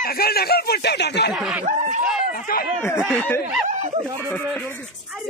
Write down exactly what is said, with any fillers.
ढकल ढकल पुट्टा ढकल